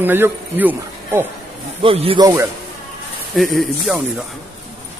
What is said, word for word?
ငရုတ်မြို့မှာအော်တော့ရေးသွားဝယ်အေးအေးပြောင်းနေတော့